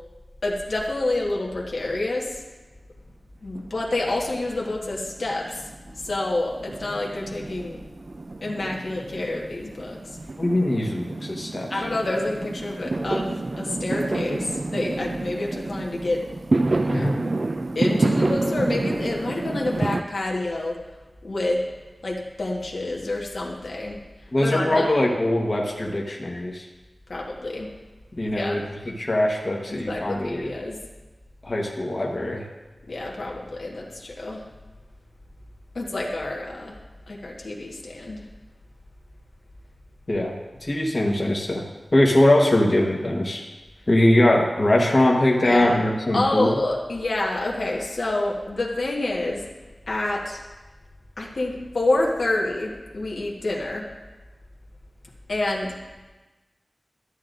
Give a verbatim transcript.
That's definitely a little precarious, but they also use the books as steps, so it's not like they're taking immaculate care of these books. What do you mean they use the books as steps? I don't know, there's like a picture of, it, of a staircase. They I maybe have to climb to get into the bookstore, maybe it might have been like a back patio with like benches or something. Those are probably like old Webster dictionaries. Probably. You know, yeah. the trash books that you find in your high school library. Yeah, probably. That's true. It's like our uh, like our T V stand. Yeah, T V stand is nice too. Okay, so what else are we doing, Dennis? You got a restaurant picked out? Oh, cool? Yeah. Okay, so the thing is, at I think four thirty we eat dinner, and